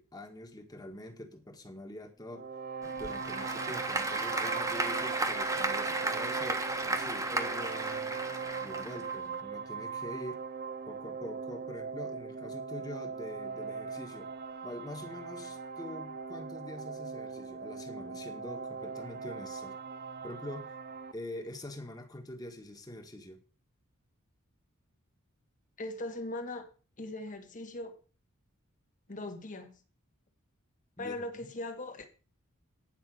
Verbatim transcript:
años, literalmente, tu personalidad, todo, durante mucho tiempo. Uno tiene que ir poco a poco. Por ejemplo, en el caso tuyo de, del ejercicio, más o menos tú, ¿cuántos días haces ejercicio a la semana? Siendo completamente honesto. Por ejemplo, eh, esta semana, ¿cuántos días hiciste ejercicio? Esta semana hice ejercicio dos días, pero lo Bien. que sí hago